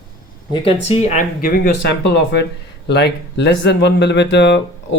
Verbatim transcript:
You can see I'm giving you a sample of it, like less than one millimeter